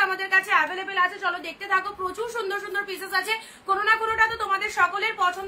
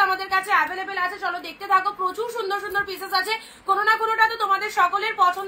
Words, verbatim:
আমাদের কাছে অ্যাভেলেবেল আছে। চলো দেখতে থাকো, প্রচুর সুন্দর সুন্দর পিসেস আছে, কোনো না কোনোটা তো তোমাদের সকলের পছন্দ